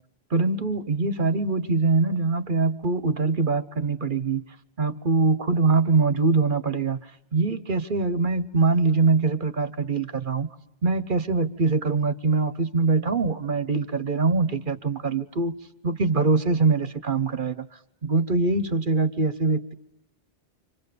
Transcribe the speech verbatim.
परंतु ये सारी वो चीज़ें हैं ना जहाँ पे आपको उतर के बात करनी पड़ेगी, आपको खुद वहाँ पे मौजूद होना पड़ेगा। ये कैसे अ, मैं मान लीजिए मैं किसी प्रकार का डील कर रहा हूँ, मैं कैसे व्यक्ति से करूँगा कि मैं ऑफ़िस में बैठा हूँ, मैं डील कर दे रहा हूँ, ठीक है तुम कर लो, तो वो किस भरोसे से मेरे से काम कराएगा? वो तो यही सोचेगा कि ऐसे व्यक्ति